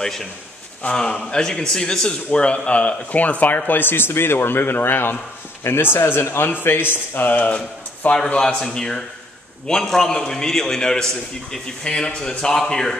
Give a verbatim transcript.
Um, as you can see, this is where a, a corner fireplace used to be that we're moving around, and this has an unfaced uh, fiberglass in here. One problem that we immediately noticed, if you, if you pan up to the top here,